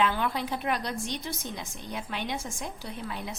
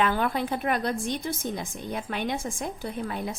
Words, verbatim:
ডাঙৰ সংখ্যাটোৰ আগত যিটো চিন আছে ইয়াত মাইনাছ আছে তো সেই মাইনাছ